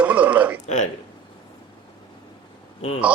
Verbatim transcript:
ఉన్నది.